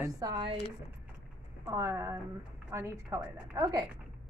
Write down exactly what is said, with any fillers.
size on on each color then. Okay.